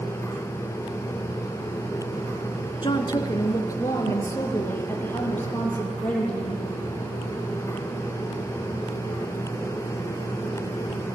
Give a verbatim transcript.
John took it and looked long and soberly at the unresponsive Brendan.